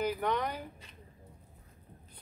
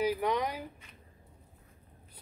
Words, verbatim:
eight nine.